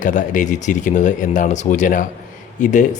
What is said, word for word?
കഥ രചിച്ചിരിക്കുന്നത് എന്നാണ് സൂചന. ഇത്